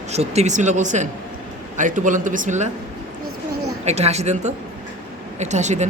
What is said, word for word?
সত্যি বিসমিল্লাহ বলছেন? আর একটু বলেন তো বিসমিল্লাহ, একটু হাসি দেন তো, একটু হাসি দেন।